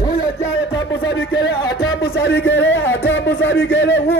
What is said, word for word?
Uyajaye tambuza bigere atambuza bigere atambuza bigere